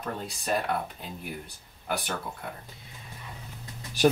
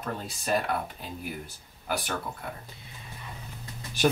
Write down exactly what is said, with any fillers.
properly set up and use a circle cutter.